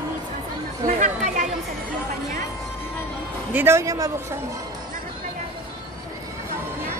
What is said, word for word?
Lahat kaya yung sagot yung kanya? Hindi daw niya mabuksan. Lahat kaya yung sagot niya?